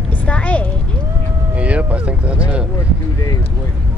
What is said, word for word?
Is that it? Yep, I think that's it.